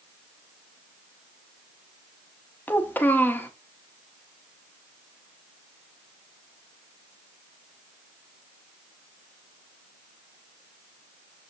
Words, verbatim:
Pupa.